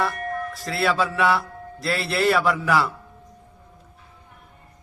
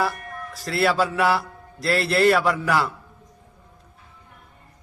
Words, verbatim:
Shri Aparna, Jai Jai Aparna.